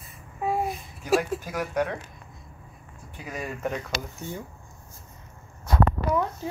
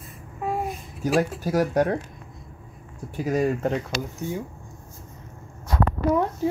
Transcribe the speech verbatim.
Do you like the Piglet better? Is the Piglet a better color for you? No,